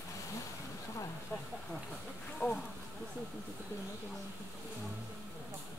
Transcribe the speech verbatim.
Oh, this is the